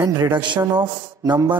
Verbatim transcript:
and reduction of number